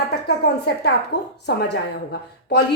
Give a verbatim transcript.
तक का कॉन्सेप्ट आपको समझ आया होगा। पॉली